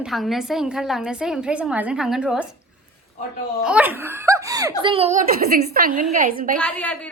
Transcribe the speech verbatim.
थांनोसै ओंखारलांनोसै ओमफ्राय जों माजों थांगोन रस अट' जोङो अट'जोंसो थांगोन गाइस ओमफ्य